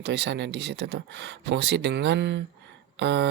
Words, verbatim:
tulisannya di situ tuh fungsi dengan uh,